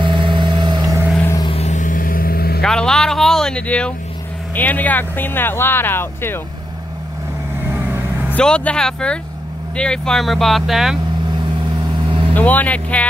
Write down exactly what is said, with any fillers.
Got a lot of hauling to do, and we gotta clean that lot out too. Sold the heifers. Dairy farmer bought them. The one had calves.